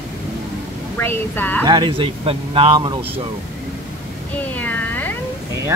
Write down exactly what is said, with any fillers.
Reza. That is a phenomenal show. And